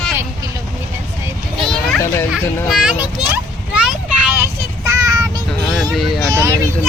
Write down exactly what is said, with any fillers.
Ten kilometres అయితే ఆటోలో వెళ్తున్నాము. అది ఆటోలో వెళ్తున్నాము.